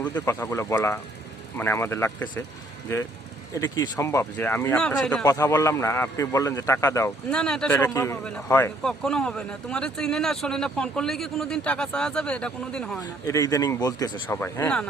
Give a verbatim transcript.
শুরুতে কথাগুলো বলা মানে আমাদের লাগতেছে যে এটা কি সম্ভব যে আমি আপনার সাথে কথা বললাম না, আপনি বললেন যে টাকা দাও? না না, এটা সম্ভব হবে না, হয় কখনো হবে না। তোমারে চিনে না শোনে না, ফোন করলে কি কোনোদিন টাকা চাওয়া যাবে? এটা কোনোদিন হয় না। এটা ইদানিং বলতেছে সবাই। হ্যাঁ।